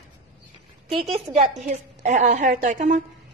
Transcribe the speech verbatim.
Kiki's got his uh, her toy. Come on.